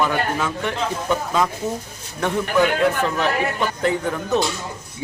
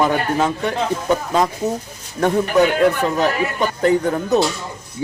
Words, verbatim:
ದಿನಾಂಕ ಇಪ್ಪತ್ನಾಲ್ಕು ನವೆಂಬರ್ ಎರಡ್ ಸಾವಿರದ ಇಪ್ಪತ್ತೈದರಂದು